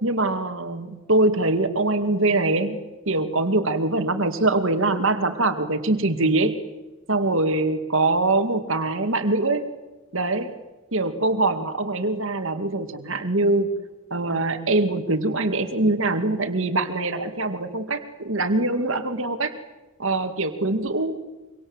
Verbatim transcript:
Nhưng mà tôi thấy ông anh V này ấy, kiểu có nhiều cái vớ vẩn lắm. Ngày xưa ông ấy làm ban giám khảo của cái chương trình gì ấy, xong rồi có một cái bạn nữ ấy, đấy, kiểu câu hỏi mà ông ấy đưa ra là bây giờ chẳng hạn như ờ, em muốn quyến rũ anh thì em sẽ như nào, nhưng tại vì bạn này là bạn theo một cái phong cách đáng yêu, nhưng bạn không theo phong cách ờ, kiểu quyến rũ,